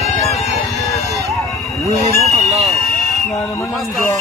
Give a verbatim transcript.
We will not allow.